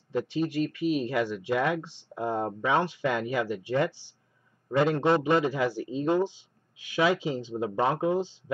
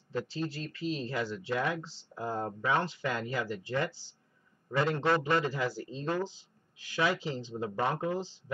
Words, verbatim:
The T G P has the Jags. Uh, Browns fan, you have the Jets. Red and gold blooded has the Eagles. Shy Kings with the Broncos.